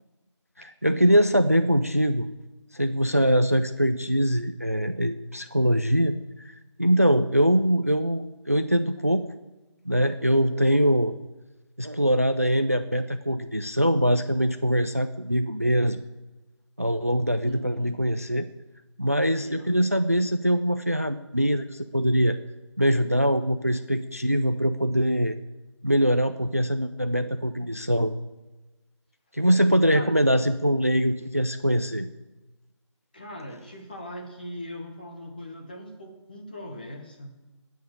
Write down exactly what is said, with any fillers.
Eu queria saber contigo, sei que você a sua expertise é em psicologia, então, eu eu eu entendo pouco, né, eu tenho explorado aí a minha metacognição, basicamente conversar comigo mesmo, ao longo da vida para me conhecer, mas eu queria saber se você tem alguma ferramenta que você poderia me ajudar, alguma perspectiva para eu poder melhorar um pouquinho essa minha metacognição. O que você poderia Cara, recomendar assim, para um leigo que quer se conhecer? cara, te falar que eu vou falar uma coisa até um pouco controversa,